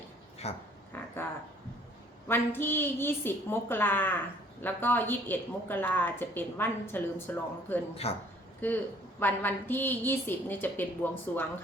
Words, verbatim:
ครับค่ะก็วันที่ยี่สิบมกราแล้วก็ยี่สิบเอ็ดมกราจะเป็นวันเฉลิมฉลองเพิ่นครับคือวันวันที่ยี่สิบนี่จะเป็นบวงสรวง